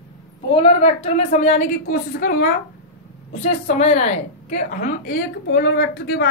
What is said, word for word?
polar vector में समझाने की कोशिश करूंगा, उसे समझना है कि हम एक पोलर वेक्टर के बारे